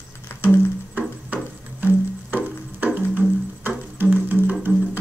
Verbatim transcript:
(no speech)